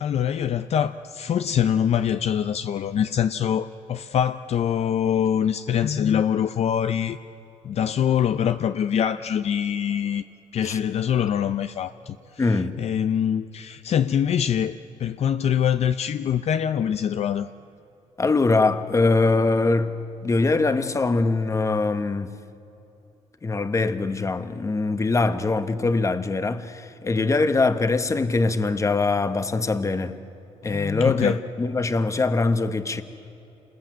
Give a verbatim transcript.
Allora, io in realtà forse non ho mai viaggiato da solo, nel senso ho fatto un'esperienza di lavoro fuori da solo, però proprio viaggio di piacere da solo non l'ho mai fatto. Mm. Ehm, Senti, invece, per quanto riguarda il cibo in Kenya, come ti sei trovato? Allora, eh, devo dire la verità, noi stavamo in un, um, in un albergo, diciamo, un villaggio, un piccolo villaggio era, e devo dire la verità, per essere in Kenya si mangiava abbastanza bene. E loro, Ok. noi facevamo sia pranzo che cena.